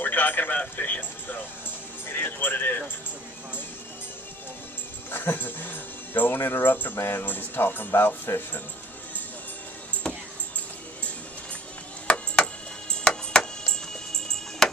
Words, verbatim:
We're talking about fishing, so it is what it is. Don't interrupt a man when he's talking about fishing.